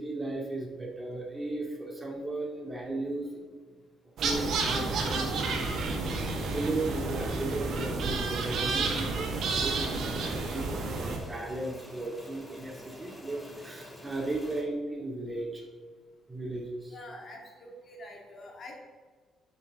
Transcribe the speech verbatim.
City life is better if someone values home connection, alone alone learning, learning independence, achieving balance, working in a city, but uh, retrying in village villages.